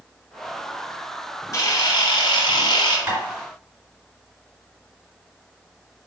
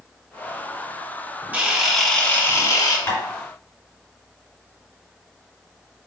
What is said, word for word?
(no speech)